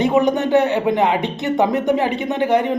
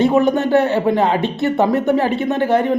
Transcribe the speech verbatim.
കൈകൊള്ളുന്നതിൻ്റെ പിന്നെ അടിക്ക് തമ്മിൽ തമ്മിൽ അടിക്കുന്നതിൻ്റെ കാര്യം